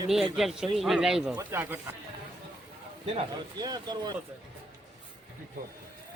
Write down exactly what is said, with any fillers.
બે હજાર છવ્વીસ ની લાઈવ